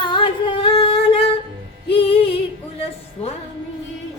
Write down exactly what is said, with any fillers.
राजाला ही कुलस्वामी